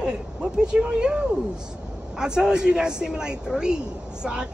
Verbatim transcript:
What picture you gonna use? I told you you gotta send me like three. So I